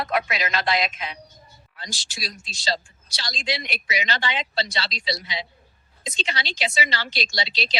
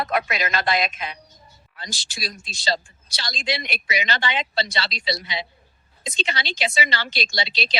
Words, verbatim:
और प्रेरणादायक है। अंश चुगलती शब्द चालीस दिन एक प्रेरणादायक पंजाबी फिल्म है। इसकी कहानी कैसर नाम के एक लड़के के